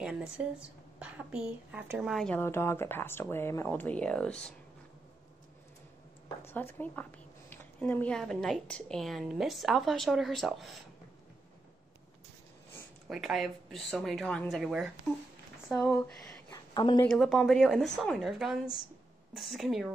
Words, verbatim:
And this is Poppy, after my yellow dog that passed away in my old videos. So that's gonna be Poppy. And then we have a Knight and Miss Alpha showed her herself. Like, I have just so many drawings everywhere. So, yeah, I'm gonna make a lip balm video, and this is all my Nerf guns. This is gonna be